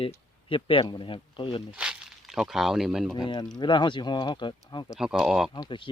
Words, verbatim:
เพียบแป้งหมดเลยครับเขาเอิ้นนี่ขาวๆนี่มันบ่ครับเวลาเฮาสิห่อเฮาก็เฮาก็เฮาก็ออกเฮาก็